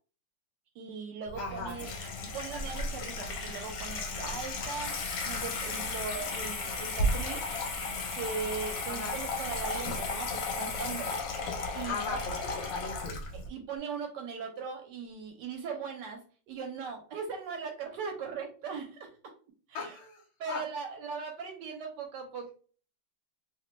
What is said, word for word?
Y luego Ajá. pones pon la milanesa arriba, y luego pones salsa, y los los el el atriz que Ajá. consumes para la lengua, ¿no? Porque van juntos. Y Ajá, porque se parecen. eh, y pone uno con el otro y y dice: "Buenas", y yo: "No, esa no es la torta correcta". Pero la la va aprendiendo poco a poco.